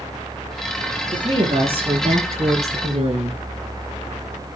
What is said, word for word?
The three of us went back towards the pavilion.